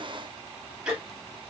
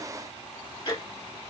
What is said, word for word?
(no speech)